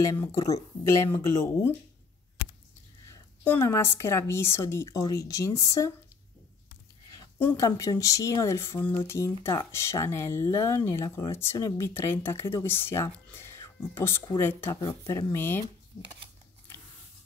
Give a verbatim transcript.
Glam Glow, Glam Glow, una maschera viso di Origins, un campioncino del fondotinta Chanel nella colorazione B trenta, credo che sia un po' scuretta però per me,